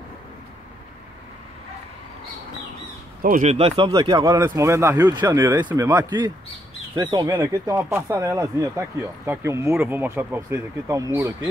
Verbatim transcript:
Então, gente, nós estamos aqui agora nesse momento na Rio de Janeiro, é isso mesmo. Aqui, vocês estão vendo aqui, tem uma passarelazinha, tá aqui, ó. Tá aqui um muro, eu vou mostrar pra vocês aqui, tá um muro aqui.